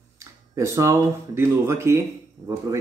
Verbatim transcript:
Pessoal, de novo aqui, vou aproveitar